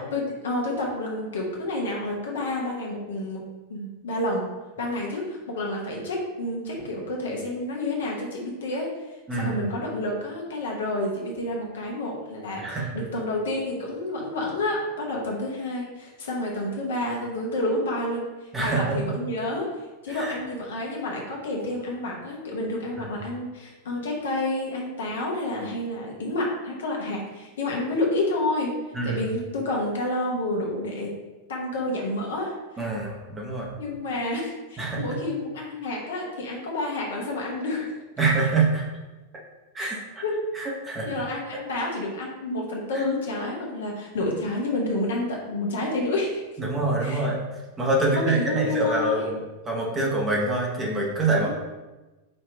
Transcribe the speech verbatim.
Tôi ờ, tôi tập là kiểu cứ ngày nào là cứ ba ba ngày một một ba lần, ba ngày chứ, một lần là phải check check kiểu cơ thể xem nó như thế nào cho chị pê tê ấy, Ừ. xong rồi mình có động lực á, cái là rồi chị pê tê ra một cái, một là được tuần đầu tiên thì cũng vẫn vẫn á, bắt đầu tuần thứ hai, xong rồi tuần thứ ba, tuần thứ tư đúng bay luôn, học lại thì vẫn nhớ, chế độ ăn thì vẫn ấy, nhưng mà lại có kèm thêm ăn vặt á, kiểu bình thường ăn vặt là ăn ờ, trái cây, ăn táo hay là hay là yến mạch hay các loại hạt, nhưng mà ăn mới được ít thôi, Ừ. tại vì tôi cần calo vừa đủ để tăng cơ giảm mỡ, Ừ. Đúng rồi. nhưng mà mỗi khi muốn ăn hạt á thì ăn có ba hạt làm sao mà ăn được. Nhưng mà ăn ăn táo chỉ được ăn một phần tư trái hoặc là nửa trái, nhưng bình thường mình ăn tận một trái trái rưỡi. Đúng rồi, đúng rồi. Mà thôi tôi nghĩ Có là cái này nhiều dựa vào thôi. vào mục tiêu của mình thôi thì mình cứ thể